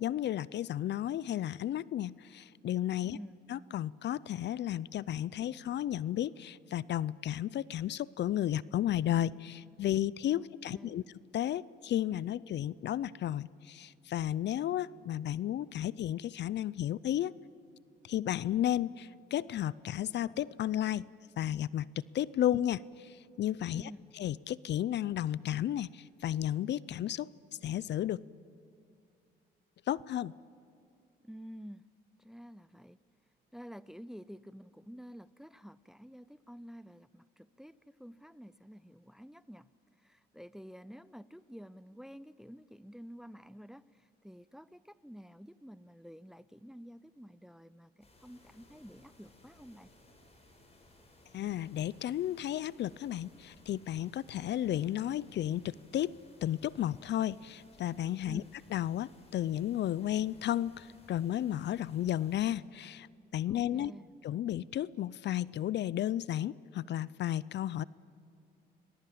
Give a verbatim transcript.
giống như là cái giọng nói hay là ánh mắt nè. Điều này á, Ừm. nó còn có thể làm cho bạn thấy khó nhận biết và đồng cảm với cảm xúc của người gặp ở ngoài đời, vì thiếu cái trải nghiệm thực tế khi mà nói chuyện đối mặt rồi. Và nếu á, mà bạn muốn cải thiện cái khả năng hiểu ý á, thì bạn nên kết hợp cả giao tiếp online và gặp mặt trực tiếp luôn nha. Như vậy á, Ừm. thì cái kỹ năng đồng cảm nè và nhận biết cảm xúc sẽ giữ được tốt hơn. Ừm, ra là vậy. Ra là kiểu gì thì mình cũng nên là kết hợp cả giao tiếp online và gặp mặt trực tiếp, cái phương pháp này sẽ là hiệu quả nhất nhỉ? Vậy thì nếu mà trước giờ mình quen cái kiểu nói chuyện trên qua mạng rồi đó, thì có cái cách nào giúp mình mà luyện lại kỹ năng giao tiếp ngoài đời mà không cảm thấy bị áp lực quá không bạn? À, để tránh thấy áp lực các bạn, thì bạn có thể luyện nói chuyện trực tiếp từng chút một thôi. Và bạn hãy Ừm. bắt đầu á, từ những người quen thân rồi mới mở rộng dần ra. Bạn nên á, OK. chuẩn bị trước một vài chủ đề đơn giản hoặc là vài câu hỏi